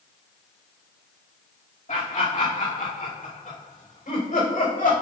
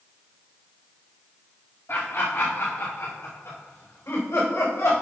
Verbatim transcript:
(no speech)